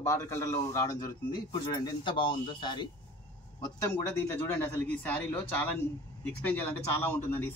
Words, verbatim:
Border colour లో రావడం జరుగుతుంది. ఇప్పుడు చూడండి ఎంత బాగుందో శారీ మొత్తం కూడా. దీంట్లో చూడండి అసలు ఈ శారీలో చాలా ఎక్స్ప్లెయిన్ చేయాలంటే చాలా ఉంటుందండి.